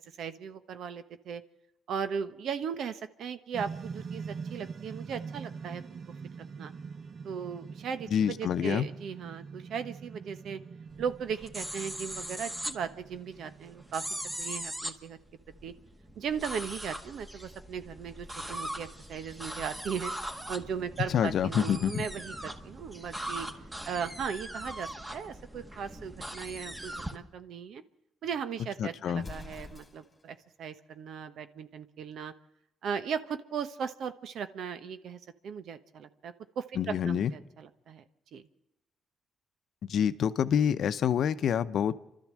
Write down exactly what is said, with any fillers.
Exercise भी वो करवा लेते थे। और या यूँ कह सकते हैं कि आपको जो चीज़ अच्छी लगती है, मुझे अच्छा लगता है खुद को फिट रखना। तो शायद इसी जी, वजह समझ गया। से जी हाँ, तो शायद इसी वजह से लोग तो देखिए कहते हैं जिम वगैरह अच्छी बात है, जिम भी जाते हैं लोग, काफ़ी सक्रिय हैं अपनी सेहत के प्रति। जिम तो मैं नहीं जाती हूँ, मैं तो बस अपने घर में जो छोटी-मोटी एक्सरसाइज़ेज़ मुझे आती हैं और जो मैं कर अच्छा, अच्छा। पाती हूँ, मैं वही करती हूँ। बाकी अ, हाँ, ये कहा जा सकता है ऐसा कोई ख़ास घटना या कोई घटनाक्रम नहीं है। मुझे हमेशा अच्छा, से अच्छा अच्छा। लगा है मतलब एक्सरसाइज़ करना, बैडमिंटन खेलना अ, या खुद को स्वस्थ और खुश रखना ये कह सकते हैं मुझे अच्छा लगता है। खुद को हाँ फिट जी, हाँ रखना जी। मुझे अच्छा लगता है। जी। जी, तो कभी ऐसा हुआ है कि आप बहुत